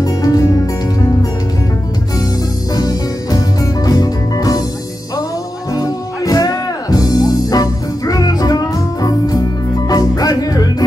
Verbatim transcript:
(no speech)